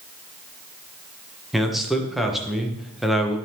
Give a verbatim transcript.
Can't slip past me, and I will